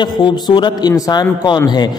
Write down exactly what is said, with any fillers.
खूबसूरत इंसान कौन है?